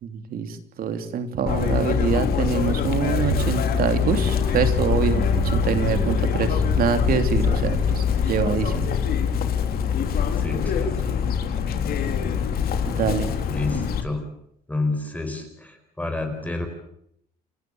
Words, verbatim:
Listo, esta favorabilidad tenemos un ochenta y... Ush, resto, obvio, ochenta y nueve punto tres. Nada que decir, o sea, pues llevadísimo. Dale. Listo. Entonces, para ter